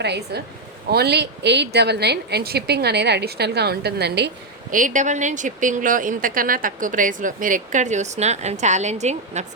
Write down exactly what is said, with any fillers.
Price only eight double nine and shipping అనేది అడిషనల్గా ఉంటుందండి. ఎయిట్ డబల్ నైన్ షిప్పింగ్లో ఇంతకన్నా తక్కువ ప్రైస్లో మీరు ఎక్కడ చూసినా ఐఎమ్ ఛాలెంజింగ్ నాకు